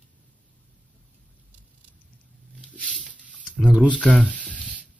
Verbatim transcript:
Нагрузка